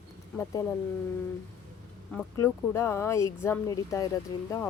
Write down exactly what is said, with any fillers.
ಮತ್ತು ನನ್ನ ಮಕ್ಕಳು ಕೂಡ ಎಕ್ಸಾಮ್ ನಡೀತಾ ಇರೋದ್ರಿಂದ